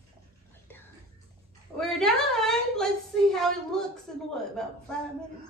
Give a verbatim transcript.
We're done. Let's see how it looks in what, about five minutes?